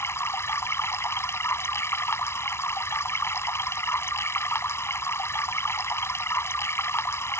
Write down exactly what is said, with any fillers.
(no speech)